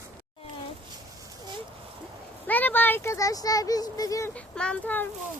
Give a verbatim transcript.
Evet. Merhaba arkadaşlar, biz bugün mantar bulduk.